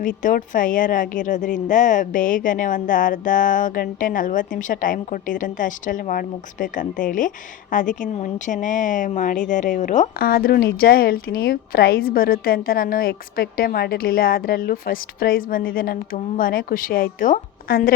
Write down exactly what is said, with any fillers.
Without fire ಆಗಿರೋದ್ರಿಂದ ಬೇಗನೆ ಒಂದು ಅರ್ಧ ಗಂಟೆ ನಲ್ವತ್ತು ನಿಮಿಷ ಟೈಮ್ ಕೊಟ್ಟಿದ್ರಂತೆ ಅಷ್ಟರಲ್ಲಿ ಮಾಡಿ ಮುಗಿಸ್ಬೇಕಂತೇಳಿ. ಅದಕ್ಕಿಂತ ಮುಂಚೆನೇ ಮಾಡಿದ್ದಾರೆ ಇವರು. ಆದರೂ ನಿಜ ಹೇಳ್ತೀನಿ, ಪ್ರೈಸ್ ಬರುತ್ತೆ ಅಂತ ನಾನು ಎಕ್ಸ್ಪೆಕ್ಟೇ ಮಾಡಿರಲಿಲ್ಲ. ಅದರಲ್ಲೂ ಫಸ್ಟ್ ಪ್ರೈಸ್ ಬಂದಿದೆ, ನನಗೆ ತುಂಬಾ ಖುಷಿ ಆಯಿತು. ಅಂದರೆ